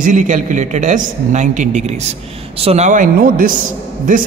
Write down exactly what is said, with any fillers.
easily calculated as nineteen degrees. So now I know this this